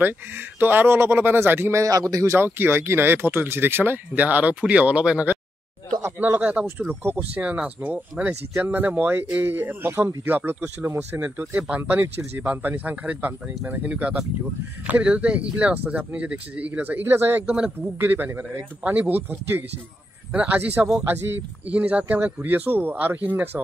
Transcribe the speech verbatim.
তো আৰু অলপ অলপ এনে যাই থাকিম আগতে দেখি যাওঁ কি হয় কি নহয় এই ফটো তুলিছে দেখিছা নাই দিয়া আৰু ফুৰি আহোঁ অলপ এনেকৈ তো আপোনালোকে এটা বস্তু লক্ষ্য কৰিছে নে নাজানো মানে যেতিয়া মানে মই এই প্ৰথম ভিডিঅ' আপলোড কৰিছিলোঁ মোৰ চেনেলটোত এই বানপানী উঠিছিল যে বানপানী চাংখাৰীত বানপানী মানে সেনেকুৱা এটা ভিডিঅ' সেই ভিডিঅ'টোতে এইগিলা ৰাস্তা যে আপুনি যে দেখিছে যে এইগিলা যায় এইগিলা যায় একদম মানে বহুত গেলি পানী মানে একদম পানী বহুত ভৰ্তি হৈ গৈছে মানে আজি চাব আজি এইখিনি জেগাত কেনেকৈ ঘূৰি আছোঁ আৰু সেইখিনি চাব